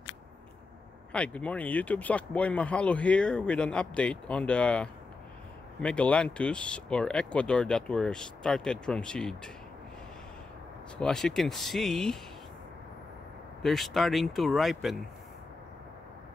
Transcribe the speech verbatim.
Hi, good morning YouTube. Sackboy Mahalo here with an update on the Megalanthus or Ecuador that were started from seed. So as you can see, they're starting to ripen.